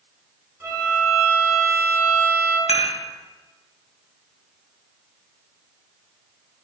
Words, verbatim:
(no speech)